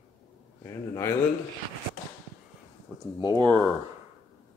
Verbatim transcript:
And an island with more